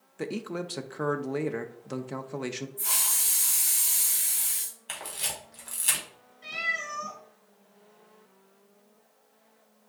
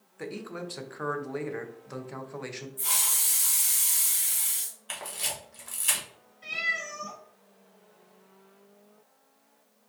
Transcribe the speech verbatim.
The eclipse occurred later than calculation.